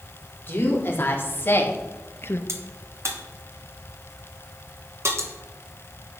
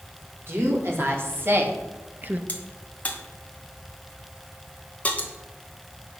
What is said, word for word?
Do as I say.